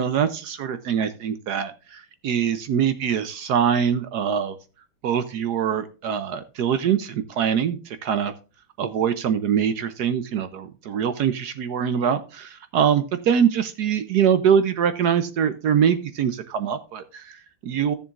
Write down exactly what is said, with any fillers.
So that's the sort of thing I think that is maybe a sign of both your uh, diligence and planning to kind of avoid some of the major things, you know, the, the real things you should be worrying about. Um, but then just the, you know, ability to recognize there, there may be things that come up, but you